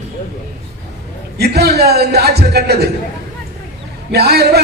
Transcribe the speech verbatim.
இதுதான் இந்த ஆட்சியில் கண்டது. நீ ஆயிரம் ரூபாய்